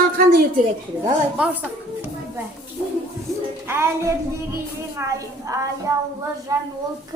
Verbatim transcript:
Qanday ertaga aytib Давай. Bağırsak. Әлемдегі ең аяулы жан ол